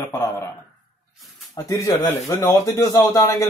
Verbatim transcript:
Per hour ആണ്. തിരിച്ചു വരുന്നത് അല്ലേ? ഇവർ നോർത്ത് ടു സൗത്ത് ആണെങ്കിൽ